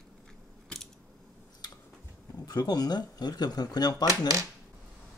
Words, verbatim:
별거 없네? 이렇게 그냥, 그냥 빠지네?